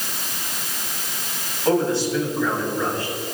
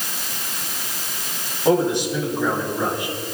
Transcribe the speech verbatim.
Over the smooth ground it rushed.